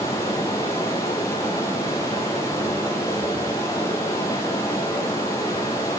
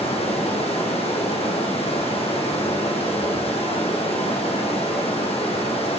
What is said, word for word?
(no speech)